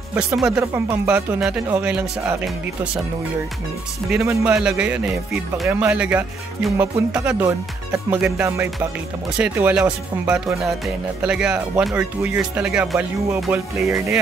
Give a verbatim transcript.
Basta madrap ang pambato natin, okay lang sa akin dito sa New York Knicks. Hindi naman mahalaga yun eh, feedback. Kaya mahalaga yung mapunta ka doon at maganda may pakita mo. Kasi tiwala ko sa pambato natin na talaga one or two years talaga valuable player na yan.